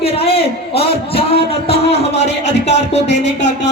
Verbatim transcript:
गिराए और जहां न तहां हमारे अधिकार को देने का काम